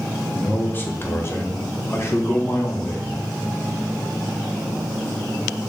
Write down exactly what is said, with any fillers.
No, said Tarzan. I shall go my own way.